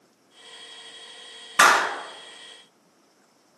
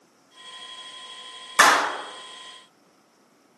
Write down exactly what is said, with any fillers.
(no speech)